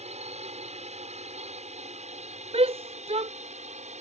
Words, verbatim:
Mister